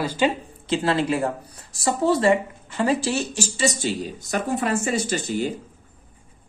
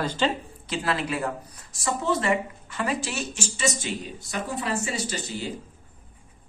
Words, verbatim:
Constant कितना निकलेगा। Suppose that हमें चाहिए स्ट्रेस चाहिए, सर्कमफ्रेंशियल स्ट्रेस चाहिए